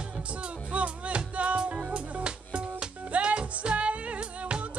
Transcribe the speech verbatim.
to put me down. They say they want